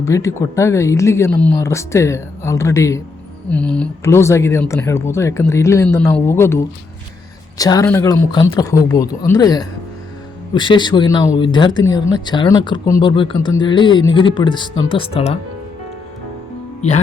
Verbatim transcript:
ಭೇಟಿ ಕೊಟ್ಟಾಗ ಇಲ್ಲಿಗೆ ನಮ್ಮ ರಸ್ತೆ ಆಲ್ರೆಡಿ ಕ್ಲೋಸ್ ಆಗಿದೆ ಅಂತಲೇ ಹೇಳ್ಬೋದು. ಯಾಕಂದರೆ ಇಲ್ಲಿನಿಂದ ನಾವು ಹೋಗೋದು ಚಾರಣಗಳ ಮುಖಾಂತರ ಹೋಗ್ಬೋದು. ಅಂದರೆ ವಿಶೇಷವಾಗಿ ನಾವು ವಿದ್ಯಾರ್ಥಿನಿಯರನ್ನ ಚಾರಣ ಕರ್ಕೊಂಡು ಬರ್ಬೇಕಂತಂದೇಳಿ ನಿಗದಿಪಡಿಸಿದಂಥ ಸ್ಥಳ.